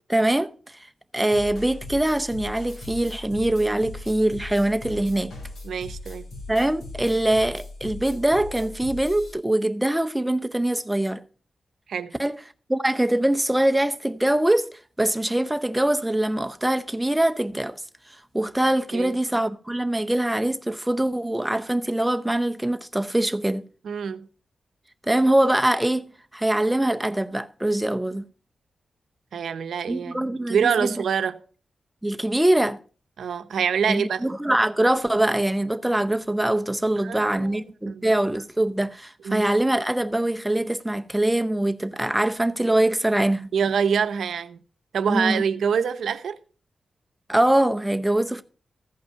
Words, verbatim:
تمام. آه بيت كده عشان يعالج فيه الحمير ويعالج فيه الحيوانات اللي هناك. ماشي تمام. تمام. ال- البيت ده كان فيه بنت وجدها وفيه بنت تانية صغيرة. حلو. حلو. هو كانت البنت الصغيرة دي عايزة تتجوز، بس مش هينفع تتجوز غير لما أختها الكبيرة تتجوز. واختها الكبيرة اوكي. دي صعب، كل ما يجيلها عريس ترفضه، وعارفة انت اللي هو بمعنى الكلمة تطفشه كده. امم. تمام. هو بقى ايه؟ هيعلمها الأدب بقى رشدي أباظة. هيعمل لها ايه يعني، برضه كبيرة لذيذ ولا جدا. صغيرة؟ الكبيرة. اه، هيعمل لها ايه يعني بقى؟ تبطل عجرفة بقى، يعني تبطل عجرفة بقى وتسلط بقى على الناس آه. وبتاع والأسلوب ده. مم. فهيعلمها الأدب بقى ويخليها تسمع الكلام وتبقى عارفة انت اللي هو يكسر عينها. يغيرها يعني. طب مم. وهيتجوزها في الاخر؟ اه هيتجوزوا.